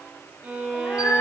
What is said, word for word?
(no speech)